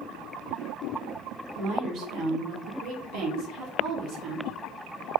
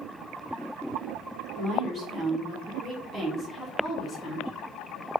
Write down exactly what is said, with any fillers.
Miners found what the Great Banks have always found.